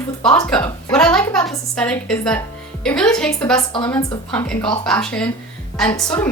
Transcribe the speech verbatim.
with vodka. What I like about this aesthetic is that it really takes the best elements of punk and goth fashion and sort of